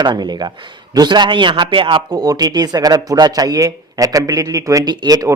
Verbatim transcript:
मिलेगा। दूसरा है यहाँ पे आपको ओटीटीज अगर पूरा चाहिए कंप्लीटली अट्ठाईस